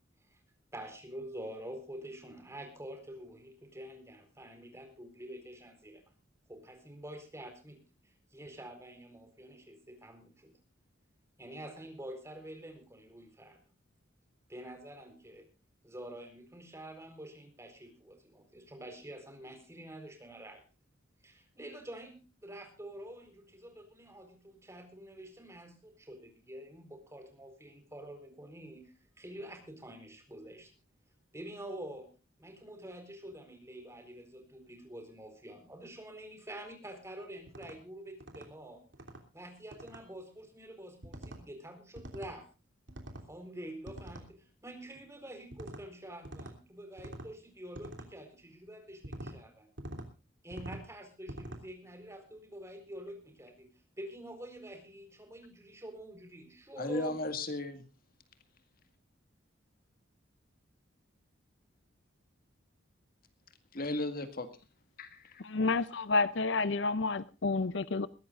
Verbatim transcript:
بشیر و زارا خودشون هر کارت روحی تو جنگن، فهمیدن دوبلی بکشن زیر من. خب پس این باکس که حتمی یه شهروند یا مافیا نشسته، تموم شده. یعنی اصلا این باکس رو ول نمی‌کنی روی فردا. به نظرم که زارا میتونه شهروند باشه، این بشیر تو بازی مافیاست، چون بشیر اصلا مسیری نداشت به من رأی. لیلا جان این رفتارها و اینجور چیزا به قول این هادی تو چت روم نوشته منسوخ شده دیگه. این با کارت مافیا این کارا رو می‌کنی، خیلی وقت تایمش گذشت. ببین آقا من که متوجه شدم این لیلا علیرضا دوبلی تو بازی مافیان. حالا شما نمی‌فهمید، پس قراره امروز رأی رو بدید به ما. وضعیت من بازپرس میاره بازپرسی دیگه، تموم شد رفت. خانم لیلا فهمید من کی به وحید گفتم شهروند؟ تو به وحید داشتی دیالوگ می‌کردی، چجوری باید بهش بگی شهروند؟ اینقدر ترس داشتی روز یک نری رفته بودی با وحید دیالوگ می‌کردی. ببین آقای وحید شما اینجوری شما اونجوری. علیرضا مرسی. لیلا دفاع. من صحبت‌های علیرام اونجا که